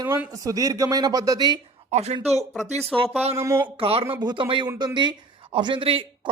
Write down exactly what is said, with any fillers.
one సుదీర్ఘమైన పద్ధతి, option two ప్రతి సోపానము కారణభూతమై ఉంటుంది, ఆప్షన్ త్రీ